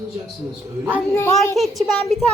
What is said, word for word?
Anne. Marketçi ben bir tane